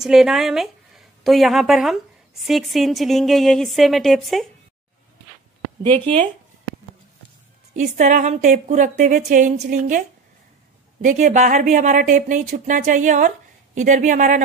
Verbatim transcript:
लेना है हमें, तो यहाँ पर हम सिक्स इंच लेंगे ये हिस्से में टेप से। देखिए इस तरह हम टेप को रखते हुए छह इंच लेंगे। देखिए बाहर भी हमारा टेप नहीं छूटना चाहिए और इधर भी हमारा